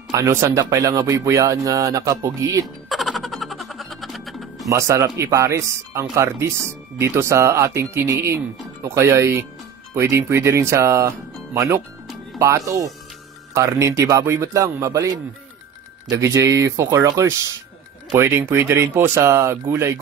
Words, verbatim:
Ano sandak pa lang abuy-buyaan nga nakapugiit. Masarap ipares ang kardis dito sa ating kiniing o kaya'y pwedeng pwede rin sa manok, pato, karnin ti baboy mo't lang, mabalin. Dagijay fokorakers. Pwedeng pwede rin po sa gulay